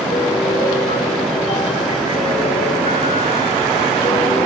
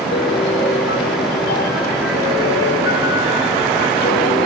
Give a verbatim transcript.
(no speech)